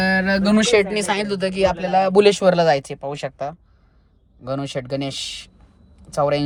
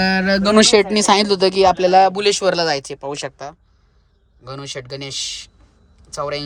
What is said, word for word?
तर गणू शेटनी सांगितलं होतं की आपल्याला बुलेश्वरला जायचंय. पाहू शकता गणू शेट गणेश चौऱ्याऐंशी